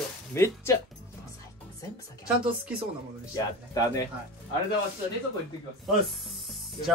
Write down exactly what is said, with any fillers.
めっちゃ全部酒ちゃんと好きそうなものにしてやったね。あれでは冷蔵庫に行ってきます。